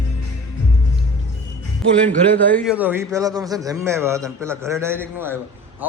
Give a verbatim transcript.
લઈને ઘરે તો આવી ગયો તો એ પહેલાં તો અમે છે ને જમ્યા આવ્યા હતા ને પેલા ઘરે ડાયરેક્ટ ન આવ્યા.